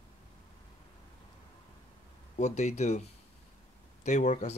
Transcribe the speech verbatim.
what they do. They work as